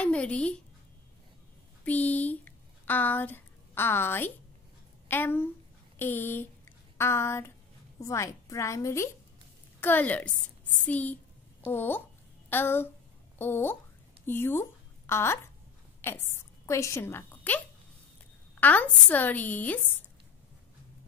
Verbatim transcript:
Primary, P R I M A R Y, primary. Colors, C O L O U R S, question mark. Okay, answer is